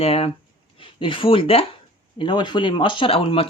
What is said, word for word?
الفول ده اللي هو الفول المقشر او